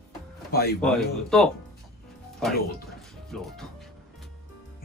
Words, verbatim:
ファイブとローとローと